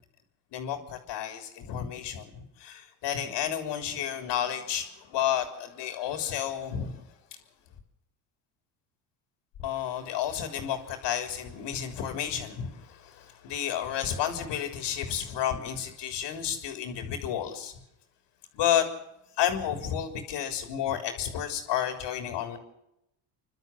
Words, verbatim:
democratize information, letting anyone share knowledge, but they also uh, they also democratize in misinformation. The responsibility shifts from institutions to individuals. But I'm hopeful because more experts are joining on